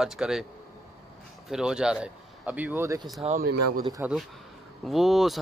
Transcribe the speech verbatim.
Charge करे फिर हो जा रहा है। अभी वो देखिए सामने मैं आपको दिखा दूँ, वो